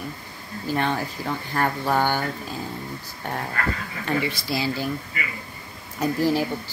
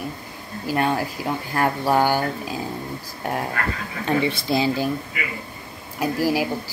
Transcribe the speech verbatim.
You know, if you don't have love and uh, understanding and being able